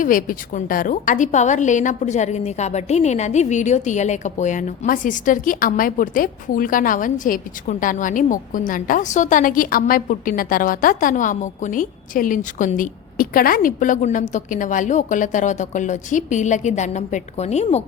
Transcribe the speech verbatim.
వేపించుకుంటారు. అది పవర్ లేనప్పుడు జరిగింది కాబట్టి నేను అది వీడియో తీయలేకపోయాను. మా సిస్టర్ కి అమ్మాయి పుడితే ఫూల్ కా నవన్ చేపించుకుంటాను అని మొక్కుందంట. సో తనకి అమ్మాయి పుట్టిన తర్వాత తను ఆ మొక్కుని చెల్లించుకుంది. ఇక్కడ నిప్పుల గుండం తొక్కిన వాళ్ళు ఒకళ్ళ తర్వాత ఒకళ్ళు వచ్చి పీర్లకి దండం పెట్టుకొని మొక్కు